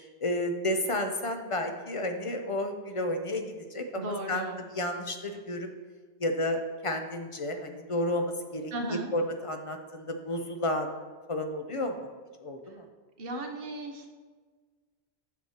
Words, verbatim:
eee, desen sen belki, hani, o güle oynaya gidecek ama sen Doğru. tabii yanlışları görüp ya da kendince, hani, doğru olması Hı gerektiği hı. formatı anlattığında bozulan falan oluyor mu? Hiç oldu mu? Yani